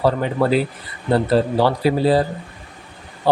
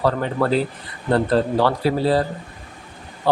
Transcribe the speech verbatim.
फॉर्मॅटमध्ये, नंतर non creamy layer